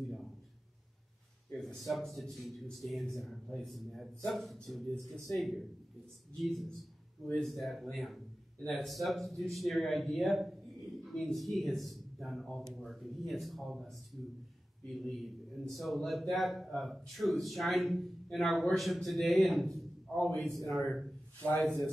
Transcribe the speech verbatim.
We don't. There's a substitute who stands in our place, and that substitute is the Savior. It's Jesus, who is that Lamb. And that substitutionary idea means he has done all the work, and he has called us to believe. And so let that uh, truth shine in our worship today and always in our lives as